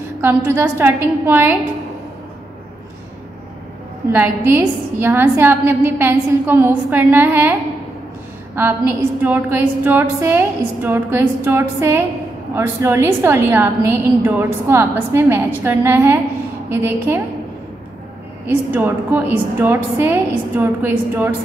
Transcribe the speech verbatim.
come to the starting point like this। यहाँ से आपने अपनी पेंसिल को मूव करना है। आपने इस डॉट को इस डॉट से, इस डॉट को इस डॉट से, और स्लोली स्लोली आपने इन डॉट्स को आपस में मैच करना है। ये देखें, इस डॉट को इस डॉट से, इस डॉट को इस डॉट से